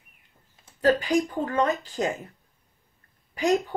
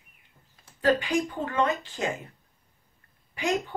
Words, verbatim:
that people like you. People